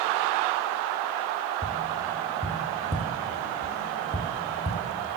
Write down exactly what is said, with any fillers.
(no speech)